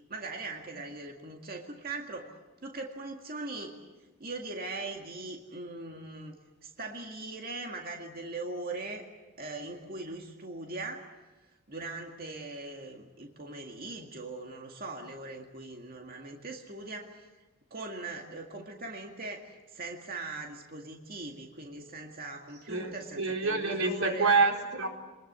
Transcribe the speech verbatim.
magari anche dargli delle punizioni, più che altro, più che punizioni io direi di mh, stabilire magari delle ore eh, in cui lui studia durante il pomeriggio, non lo so, le ore in cui normalmente studia, con eh, completamente senza dispositivi, quindi senza computer, senza io glieli sequestro.